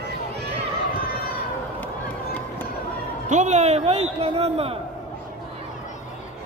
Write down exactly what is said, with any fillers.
Dobra je, Vojka nama!